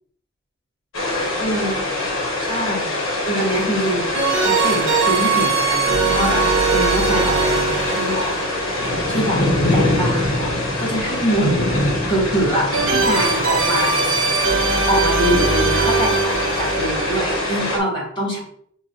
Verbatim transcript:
อืมใช่คืออันเนี้ยคือเขาเก่งคือไม่เก่งเหมือนกันเพราะว่ามันก็ถ่ายออกไปที่แบบใหญ่ปากก็จะให้หมุนเผลอๆอะให้งานออกมาออกมาดีเลยก็แตกต่างจากเดิมด้วยที่เราแบบต้องใช้